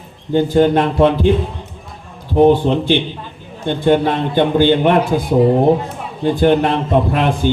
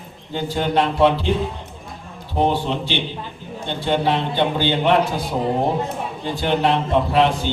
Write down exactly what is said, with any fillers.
เรียนเชิญนางพรทิพย์โทสวนจิตเรียนเชิญนางจำเรียงราชโสเรียนเชิญนางประภาสี